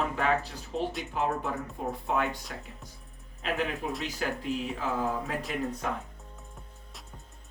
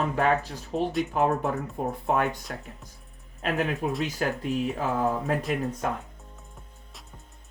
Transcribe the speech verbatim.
on back, just hold the power button for five seconds, and then it will reset the uh, maintenance sign.